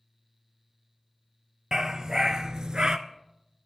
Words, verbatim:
(no speech)